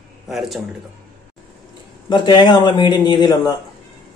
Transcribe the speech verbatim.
അരച്ചുകൊണ്ടെടുക്കാം. എന്നാൽ തേങ്ങ നമ്മൾ മീഡിയം രീതിയിലൊന്ന്